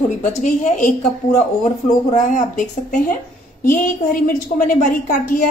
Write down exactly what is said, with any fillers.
थोड़ी बच गई है। एक कप पूरा ओवरफ्लो हो रहा है, आप देख सकते हैं। ये एक हरी मिर्च को मैंने बारीक काट लिया